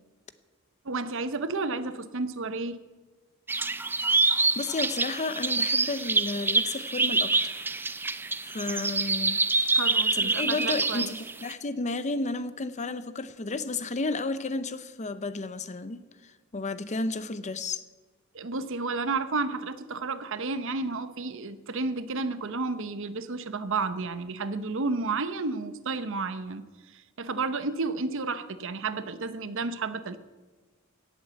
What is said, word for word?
هو أنتِ عايزة بدلة والّا عايزة فستان سواريه؟ بُصّي، هو بصراحة أنا باحب ال اللبس الformal أكتر، فآمم خلاص يبقى تصدقي بدلة برضه أنتِ كويس. فتحتِ دماغي إن أنا ممكن فعلًا أفكّر في dress، بس خلّينا الأول كده نشوف بدلة مثلًا، وبعد كده نشوف الdress. بُصّي، هو اللي أنا أعرفه عن حفلات التخرُّج حاليًا يعني إن هو في trend كده إن كلّهم بي بيلبسوا شبه بعض، يعني بيحدّدوا لون معيّن وstyle معيّن، فبرضه أنتِ وأنتِ وراحتِك، يعني حابة تلتزمي بده مش حابة تل